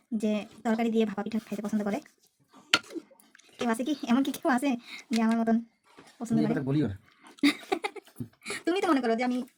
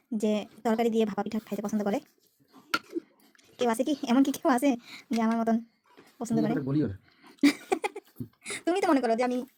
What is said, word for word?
যে তরকারি দিয়ে ভাপা পিঠা খাইতে পছন্দ করে। কেউ আছে কি, এমন কি কেউ আছে যে আমার মতন পছন্দ করে? তুমি তো মনে করো যে আমি